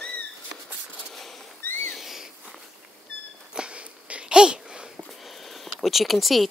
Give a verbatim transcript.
Hey! Which you can see